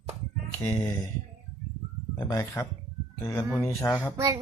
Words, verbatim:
โอเคบ๊ายบายครับเจอกันพรุ่งนี้เช้าครับ